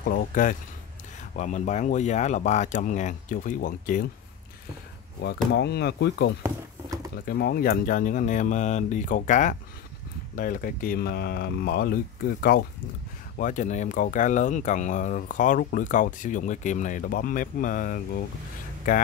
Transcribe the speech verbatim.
là ok, và mình bán với giá là ba trăm ngàn chưa phí vận chuyển. Và cái món cuối cùng là cái món dành cho những anh em đi câu cá. Đây là cái kìm mở lưỡi câu. Quá trình anh em câu cá lớn cần khó rút lưỡi câu thì sử dụng cái kìm này để bấm mép của cá